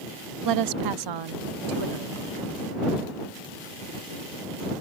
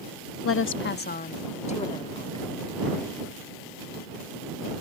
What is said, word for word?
Let us pass on to another.